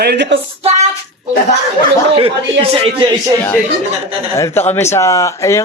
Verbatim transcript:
Stop! Isa, isa, isa, isa. Ito kami sa...